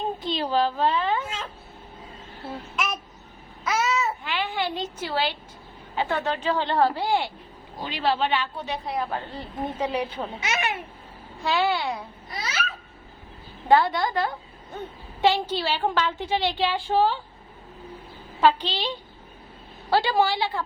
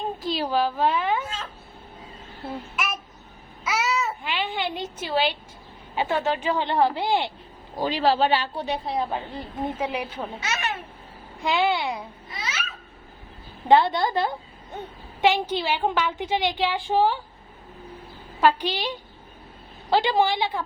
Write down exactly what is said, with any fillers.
Thank you বাবা। হ্যাঁ হ্যাঁ নিচ্ছি, ওয়েট। এত ধৈর্য হলে হবে? ওরে বাবা রাগও দেখায় আবার নিতে লেট হলে। হ্যাঁ দাও দাও দাও। Thank you. এখন বালতিটা রেখে আসো পাখি, ওইটা ময়লা।